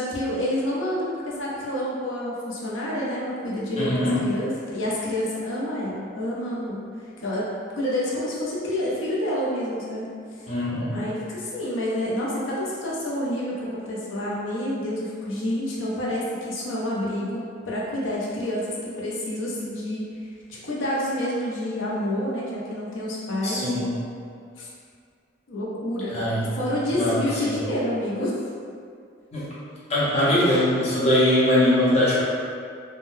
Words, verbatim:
que eles não mandam, porque sabe que ela é uma boa funcionária, né? Ela cuida direito das Uhum. crianças. E as crianças amam ela, amam. Ela cuida deles como se fosse cria- filho dela mesmo, sabe? Uhum. Aí fica assim, mas é, nossa, cada situação horrível que acontece lá, meu Deus, eu fico, gente, não parece que isso é um abrigo para cuidar de crianças que precisam assim, de, de cuidados mesmo, de amor, né? Já que não tem os pais. Sim. Loucura. É, Fora o não, desvio de sim. dinheiro, amigo. A- amigo, isso daí não é nenhuma novidade